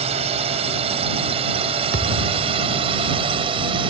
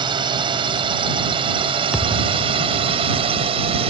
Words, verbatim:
(no speech)